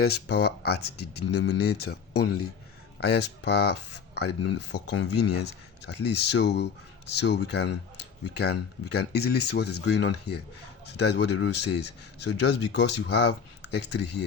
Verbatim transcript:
highest power at the denominator only, highest power for convenience, so at least so so we can we can we can easily see what is going on here. So that's what the rule says. So just because you have x three here